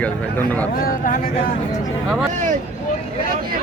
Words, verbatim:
ঠিক আছে ভাই, ধন্যবাদ।